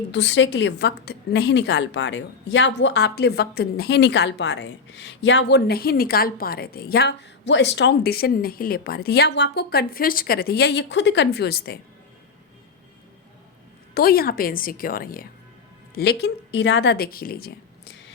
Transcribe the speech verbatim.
एक दूसरे के लिए वक्त नहीं निकाल पा रहे हो, या वो आपके लिए वक्त नहीं निकाल पा रहे हैं, या वो नहीं निकाल पा रहे थे, या वो स्ट्रॉन्ग डिसीजन नहीं ले पा रहे थे, या वो आपको कंफ्यूज कर रहे थे, या ये खुद कंफ्यूज थे, तो यहाँ पे इनसिक्योर है। लेकिन इरादा देख लीजिए,